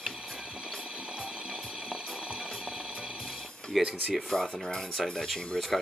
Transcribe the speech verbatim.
You guys can see it frothing around inside that chamber. It's got